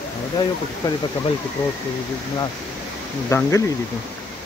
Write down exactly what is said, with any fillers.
دا یو په خپل په کابل کې پروت دی د دنګلې دي